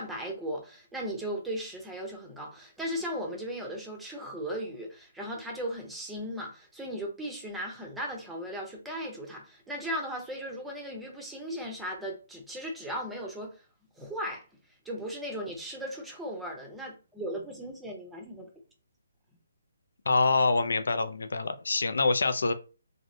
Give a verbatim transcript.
白锅，那你就对食材要求很高。但是像我们这边有的时候吃河鱼，然后它就很腥嘛，所以你就必须拿很大的调味料去盖住它。那这样的话，所以就如果那个鱼不新鲜啥的，只其实只要没有说坏，就不是那种你吃得出臭味儿的，那有的不新鲜你完全都可以。哦，我明白了，我明白了。行，那我下次